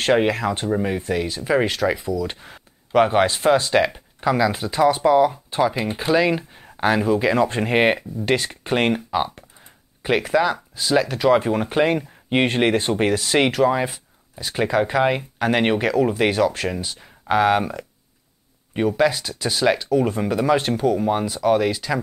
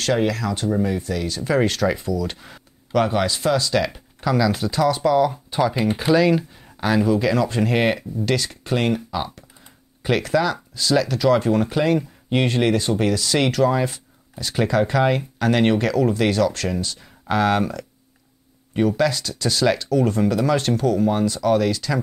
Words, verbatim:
show you how to remove these. Very straightforward. Right guys, first step, come down to the taskbar, type in clean, and we'll get an option here, disk clean up. Click that, select the drive you want to clean. Usually this will be the C drive. Let's click OK, and then you'll get all of these options. Um, you're best to select all of them, but the most important ones are these temporary